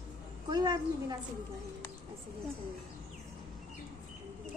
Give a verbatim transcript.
कोई बात नहीं, बिना सीढ़ी का ऐसे ही अच्छा लगेगा।